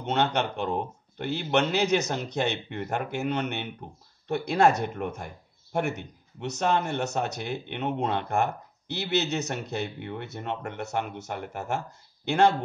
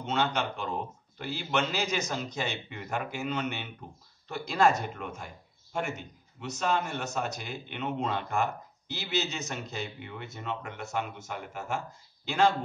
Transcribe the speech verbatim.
ગુણાકાર કરો તો એ બંને જે સંખ્યા આપી હોય, ધારો કે એન વન ને એન ટુ, તો એના જેટલો થાય. ફરીથી ગુસા અને લસા છે એનો ગુણાકાર એ બે જે સંખ્યા આપી હોય, જેનો આપણે લસા અને ગુસા લેતા હતા, એના